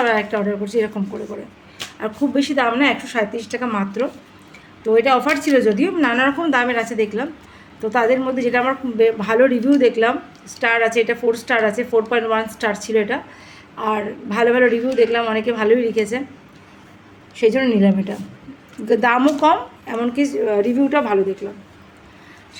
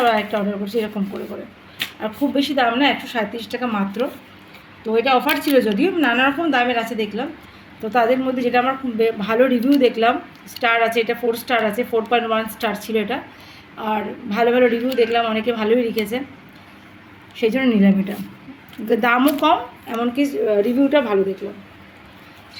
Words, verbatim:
আর একটা অর্ডার করছি এরকম করে করে। আর খুব বেশি দাম না, একশো সাঁত্রিশ টাকা মাত্র। তো এটা অফার ছিল, যদিও নানা রকম দামের আছে দেখলাম। তো তাদের মধ্যে যেটা আমার ভালো রিভিউ দেখলাম, স্টার আছে, এটা ফোর স্টার আছে, ফোর পয়েন্ট ওয়ান স্টার ছিল এটা। আর ভালো ভালো রিভিউ দেখলাম, অনেকে ভালোই লিখেছে, সেই জন্য নিলাম এটা। দামও কম, এমনকি রিভিউটা ভালো দেখলাম।